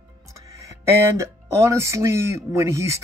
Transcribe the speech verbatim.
And honestly, when he